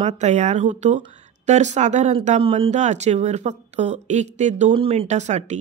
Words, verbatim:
तयार होतो. तर साधारणतः मंद आचेवर फक्त एक ते दोन मिनिटासाठी